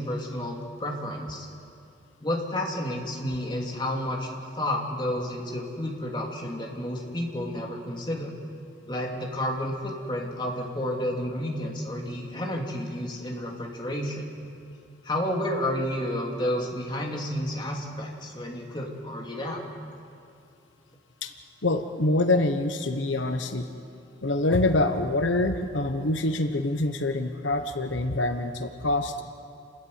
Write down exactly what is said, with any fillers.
personal preference. What fascinates me is how much thought goes into food production that most people never consider, like the carbon footprint of imported ingredients or the energy used in refrigeration. How aware are you of those behind the scenes aspects when you cook or eat out? Well, more than I used to be, honestly. When I learned about water um, usage in producing certain crops or the environmental cost,